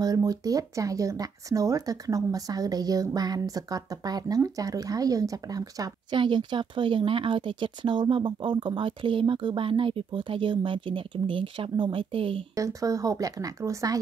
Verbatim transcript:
មើលមួយទៀតចាយើងដាក់ស្នូលទៅក្នុងម្សៅដែលយើងបានសកត់តប៉ែតហ្នឹងចារួចហើយយើងចាប់ផ្ដើមខ្ចប់ចាយើងខ្ចប់ធ្វើយ៉ាងណាឲ្យតែចិត្តស្នូលមកបងប្អូនកុំឲ្យធ្លាយមកគឺបានហើយពីព្រោះថាយើងមិនមែនជាអ្នកជំនាញខ្ចប់នំអីទេយើងធ្វើហូបលក្ខណៈគ្រួសារ